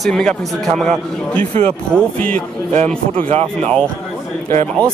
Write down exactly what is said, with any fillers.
zehn Megapixel Kamera, die für Profi-Fotografen ähm, auch ähm, aus